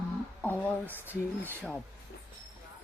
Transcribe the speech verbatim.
Our steel shop.